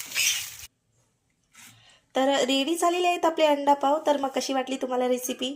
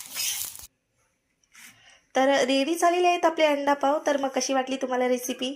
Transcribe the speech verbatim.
तर रेडी झालेले आहेत आपले अंडा पाव. तर मग कशी वाटली तुम्हाला रेसिपी?